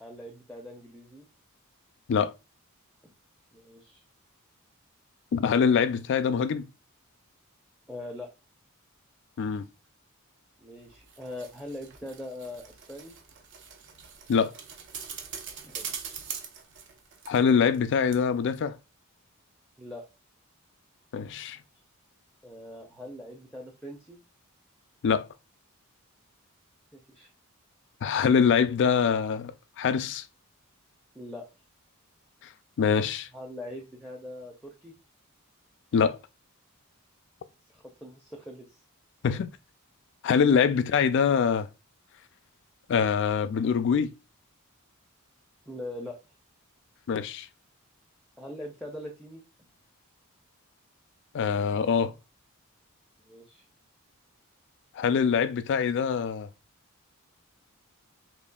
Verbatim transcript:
هل اللعيب بتاعي ده انجليزي؟ لا. ماشي. هل اللعيب بتاعي ده مهاجم؟ آه لا. مم. ماشي. آه هل اللعيب بتاعي ده آه، اسباني؟ لا. هل اللعيب بتاعي ده مدافع؟ لا. ماشي. آه هل اللعيب بتاعي ده فرنسي؟ لا. ماشي. هل اللعيب ده حارس؟ لا. ماشي. هل اللعيب بتاعي ده تركي؟ لا. خط النص خلص. هل اللعيب بتاعي ده آه من أوروجواي؟ لا لا. ماشي. هل اللعيب بتاعي ده لاتيني؟ اه آه. ماشي. هل اللعيب بتاعي ده